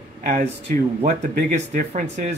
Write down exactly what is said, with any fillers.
as to what the biggest difference is